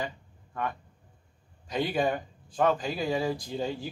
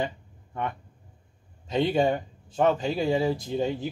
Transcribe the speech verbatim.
啊，皮嘅所有皮嘅嘢你要治理。